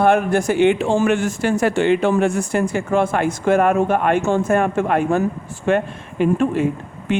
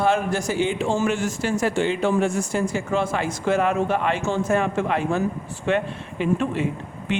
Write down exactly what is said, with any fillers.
हर जैसे eight ohm resistance है तो एट ओम रेजिस्टेंस के क्रॉस आई स्क्वायर आर होगा। आई कौन सा है यहाँ पे, I one square into eight, P